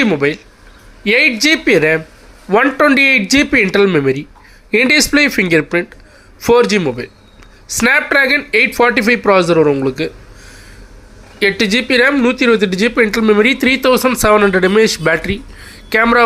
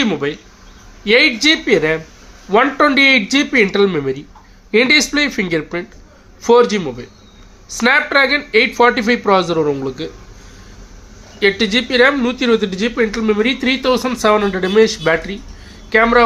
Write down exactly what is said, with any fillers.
mobile, eight G B RAM, one twenty-eight G B internal memory, in-display fingerprint, four G mobile, Snapdragon eight forty-five processor வரும் உங்களுக்கு, eight G B RAM, one twenty-eight G B internal memory, three thousand seven hundred milliamp hour battery, camera